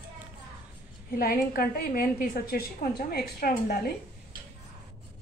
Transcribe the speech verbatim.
ఈ లైనింగ్ కంటే ఈ మెయిన్ పీస్ వచ్చేసి కొంచెం ఎక్స్ట్రా ఉండాలి.